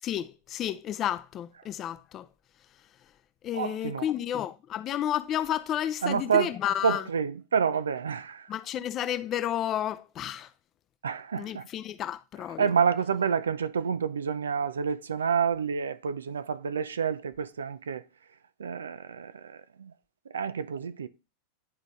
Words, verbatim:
Sì, sì, esatto, esatto. E Ottimo, quindi ottimo. oh, abbiamo, abbiamo fatto la lista Hanno di tre, fatto top ma, tre, però va bene. ma ce ne sarebbero bah, un'infinità Eh, ma proprio. la cosa bella è che a un certo punto bisogna selezionarli e poi bisogna fare delle scelte, questo è anche, eh, è anche positivo.